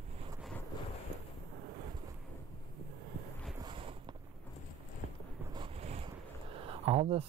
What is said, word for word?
All this